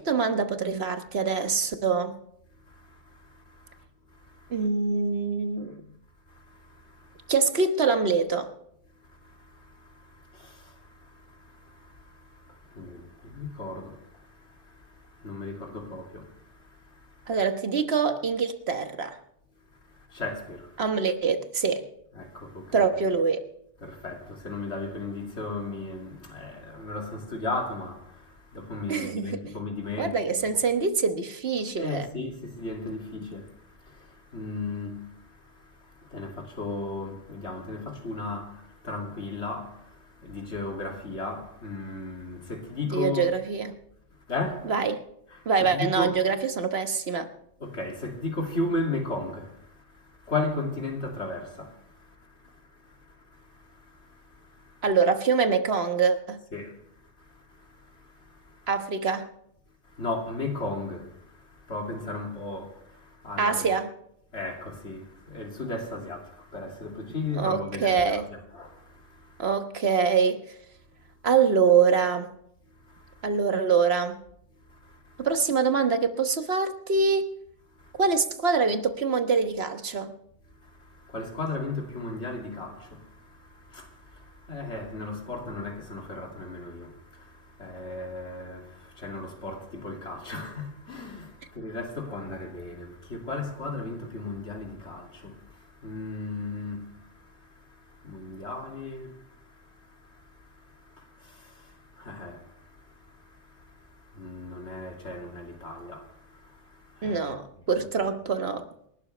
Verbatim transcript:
Domanda potrei farti adesso? Mm, chi ha scritto l'Amleto? Mm, non mi ricordo, non mi ricordo proprio. Allora ti dico Inghilterra. Shakespeare. Amleto, sì, Ecco, ok. proprio lui. Perfetto, se non mi davi quell'indizio mi, eh, me lo sono studiato, ma dopo mi, dimen- dopo mi Guarda che dimentico. senza indizi è Eh difficile. sì, sì, sì, diventa difficile. Mm, te ne faccio, vediamo, te ne faccio una tranquilla di geografia. Mm, se ti Io dico... geografia. Eh? Vai, vai, Se ti vai. No, in dico... geografia sono pessima. Ok, se ti dico fiume Mekong, quali continenti attraversa? Allora, fiume Mekong, Sì. Africa, No, Mekong. Prova a pensare un po' al... Asia. Ecco, sì, è il sud-est asiatico, per essere precisi, però va Ok, bene anche l'Asia. ok. Allora, allora, allora. La prossima domanda che posso farti, quale squadra ha vinto più mondiali di calcio? Quale squadra ha vinto più mondiali di calcio? Eh, nello sport non è che sono ferrato nemmeno io. Eh, cioè, nello sport tipo il calcio. Per il resto può andare bene. Chi- quale squadra ha vinto più mondiali di calcio? Mm, mondiali... Eh, non è, cioè, non è l'Italia. Eh, No, purtroppo no.